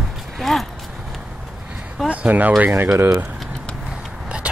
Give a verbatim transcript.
Yeah. What? So now we're gonna go to